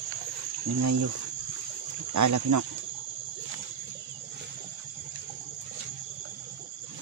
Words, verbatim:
ยังไงอยู่ตายแล้วพี่น้อง